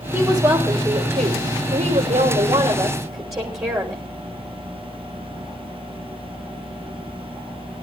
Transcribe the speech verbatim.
He was welcome to it too, for he was the only one of us who could take care of it.